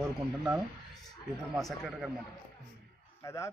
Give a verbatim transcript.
కోరుకుంటున్నాను. ఇప్పుడు మా సెక్రటరీ గారు మాట్లాడుతున్నారు.